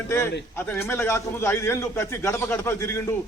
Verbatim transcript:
అంటే అతను ఎమ్మెల్యే కాకముందు ఐదు ఏళ్ళు ప్రతి గడప గడపకు తిరిగిండు.